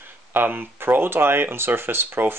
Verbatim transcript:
Um, Pro Dry und Surface Pro